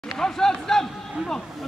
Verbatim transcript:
Komm schon zusammen!